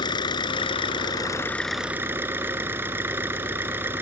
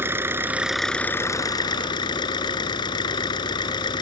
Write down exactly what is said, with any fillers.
(no speech)